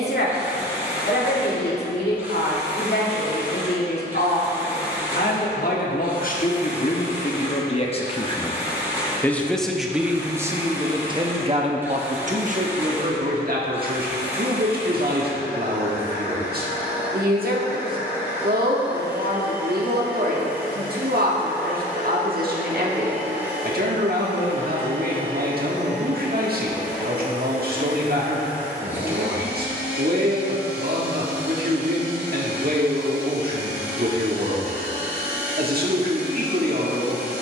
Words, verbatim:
Whatever it is, we cause eventually the leaders off. And like a mock story grim figure of the executioner, his visage being concealed in a ten-gallon pot with two circular perforated apertures through which his eyes could devour the words. The usurpers, clothed in the forms of legal authority, and too often punished opposition in everything. I turned around and let him have a way of my tongue, and who should I see? Crouching along slowly backward, and the doorways. Wail on with your wind, and wail ocean with your world. As a solution equally honorable,